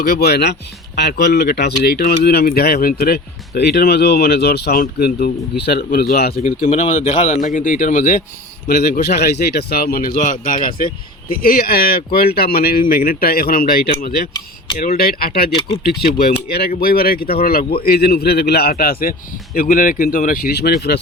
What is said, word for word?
ওকে বয় না আর কয়েলের লোকে টাচ হয়ে যায়। এটার মাঝে যদি আমি দেখাই আপনার ভিতরে, তো এইটার মাঝেও মানে জ্বর সাউন্ড কিন্তু গিসার মানে জোয়া আছে, কিন্তু ক্যামেরার মাঝে দেখা যায় না, কিন্তু এইটার মাঝে মানে যে ঘষা খাইছে এটা মানে জোয়া দাগ আছে। তো এই কয়েলটা মানে এই ম্যাগনেটটা এখন আমরা এইটার মাঝে এরোলডাইট আটা দিয়ে খুব ঠিকছে বইব। এর আগে বইবার আগে কিতা করা লাগবো, এই যে উপরে যেগুলো আটা আছে এগুলোর কিন্তু আমরা সিরিজ মারি পুরা